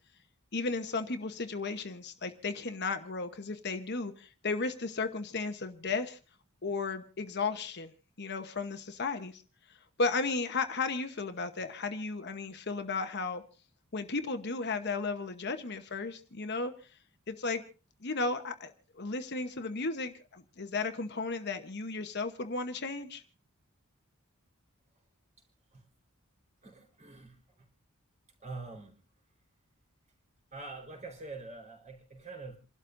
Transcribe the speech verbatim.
Even in some people's situations, like they cannot grow because if they do, they risk the circumstance of death or exhaustion, you know, from the societies. But I mean, how, how do you feel about that? How do you, I mean, feel about how when people do have that level of judgment first, you know, it's like, you know, I, listening to the music, is that a component that you yourself would want to change? Um, uh, like I said, uh, I, I kind of